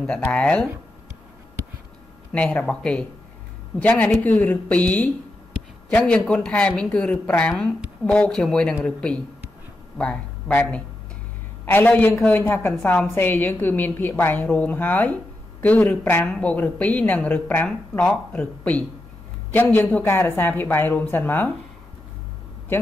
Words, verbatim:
đã đá nè là bọc kì chẳng là đi cứ rực pí chẳng dân con thai mình cứ rực pram bô chiều mùi đằng rực pí bà bà này ai lo dân khơi tha cần xong xe dân cứ miền phía bài rùm hói cứ rực pram bô rực pí đằng rực pram đó rực pí chẳng dân thua ca là xa phía bài rùm sân máu